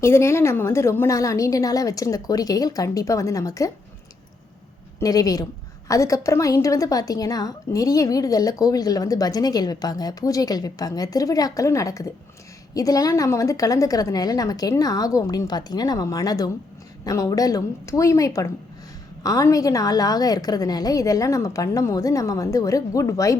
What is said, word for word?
இதனால் நம்ம வந்து ரொம்ப நாளாக நீண்ட நாளாக வச்சுருந்த கோரிக்கைகள் கண்டிப்பாக வந்து நமக்கு நிறைவேறும். அதுக்கப்புறமா இன்று வந்து பார்த்திங்கன்னா நிறைய வீடுகளில் கோவில்களில் வந்து பஜனைகள் வைப்பாங்க, பூஜைகள் வைப்பாங்க, திருவிழாக்களும் நடக்குது. இதிலலாம் நம்ம வந்து கலந்துக்கிறதுனால நமக்கு என்ன ஆகும் அப்படின்னு பார்த்திங்கன்னா நம்ம மனதும் நம்ம உடலும் தூய்மைப்படும். ஆன்மீக நாளாக இருக்கிறதுனால இதெல்லாம் நம்ம பண்ணும் போது நம்ம வந்து ஒரு குட் வைப்